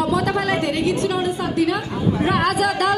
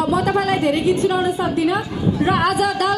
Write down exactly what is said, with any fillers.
म तपाईलाई धेरै गीत सुनाउन सक्दिन र आज